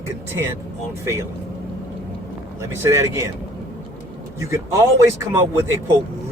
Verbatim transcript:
content on failing. Let me say that again. You can always come up with a, quote,